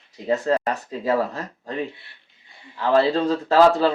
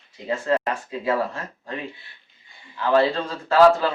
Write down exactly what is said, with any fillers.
ঠিক আছে আজকে গেলাম হ্যাঁ ভাবি আবার এরকম যদি তালা তুলা